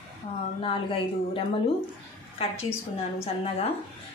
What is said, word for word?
నాలుగు ఐదు రెమ్మలు కట్ చేసుకున్నాను సన్నగా.